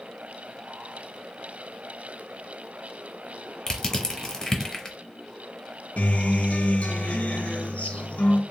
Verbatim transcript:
(no speech)